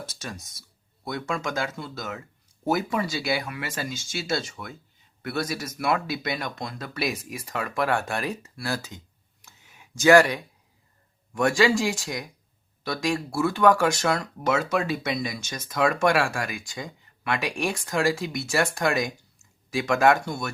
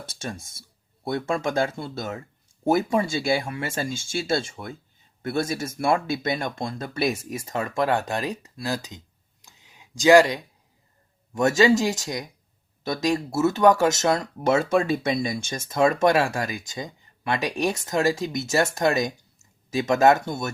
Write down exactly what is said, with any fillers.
Substance કોઈપણ પદાર્થનું દળ કોઈપણ જગ્યાએ હંમેશા નિશ્ચિત જ હોય, because it is not depend upon the place, એ સ્થળ પર આધારિત નથી. જ્યારે વજન જે છે તો તે ગુરુત્વાકર્ષણ બળ પર ડિપેન્ડન્ટ છે, સ્થળ પર આધારિત છે. માટે એક સ્થળેથી બીજા સ્થળે તે પદાર્થનું વજન